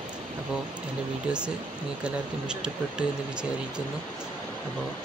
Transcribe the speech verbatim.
അപ്പോൾ എൻ്റെ വീഡിയോസ് നിങ്ങൾക്ക് എല്ലാവർക്കും ഇഷ്ടപ്പെട്ടു എന്ന് വിചാരിക്കുന്നു. അപ്പോൾ